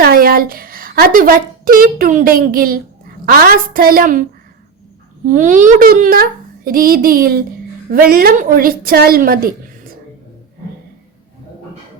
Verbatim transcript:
ായാൽ അത് വറ്റിയിട്ടുണ്ടെങ്കിൽ ആ സ്ഥലം മൂടുന്ന രീതിയിൽ വെള്ളം ഒഴിച്ചാൽ മതി.